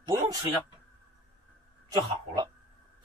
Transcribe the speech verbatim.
不用吃药就好了。